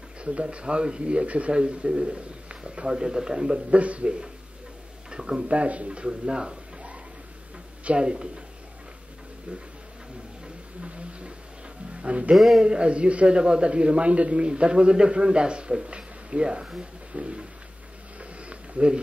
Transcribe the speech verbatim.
So that's how he exercised uh, authority at the time. But this way, through compassion, through love, charity. And there, as you said about that, you reminded me, that was a different aspect. Yeah. Hmm. Very